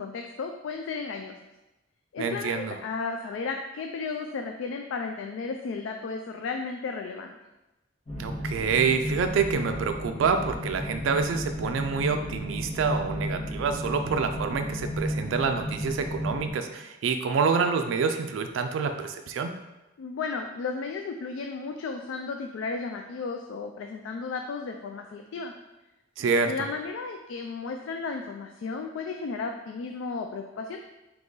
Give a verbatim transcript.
contexto pueden ser engañosos. Es clave Entiendo. a saber a qué periodos se refieren para entender si el dato es realmente relevante. Ok, fíjate que me preocupa porque la gente a veces se pone muy optimista o negativa solo por la forma en que se presentan las noticias económicas y cómo logran los medios influir tanto en la percepción. Bueno, los medios influyen mucho usando titulares llamativos o presentando datos de forma selectiva. La Cierto. manera en que muestran la información puede generar optimismo o preocupación.